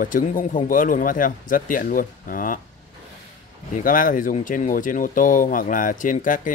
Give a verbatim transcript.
Trứng cũng không vỡ luôn các bác theo, rất tiện luôn. Đó. Thì các bác có thể dùng trên ngồi trên ô tô hoặc là trên các cái